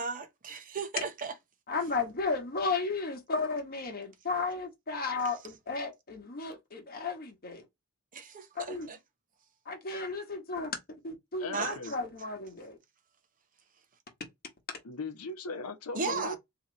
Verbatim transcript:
I'm like, good Lord, you just throw that man entire style and, and look and everything. I can't listen to him. He's too much like one today. Did you say October? Yeah.